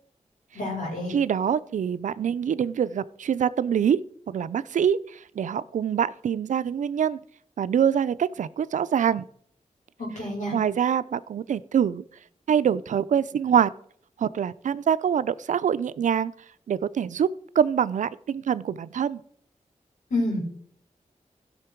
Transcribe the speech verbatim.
Ra vậy. Khi đó thì bạn nên nghĩ đến việc gặp chuyên gia tâm lý hoặc là bác sĩ để họ cùng bạn tìm ra cái nguyên nhân và đưa ra cái cách giải quyết rõ ràng. Ok nha. Ngoài ra, bạn cũng có thể thử thay đổi thói quen sinh hoạt hoặc là tham gia các hoạt động xã hội nhẹ nhàng để có thể giúp cân bằng lại tinh thần của bản thân. Ừm.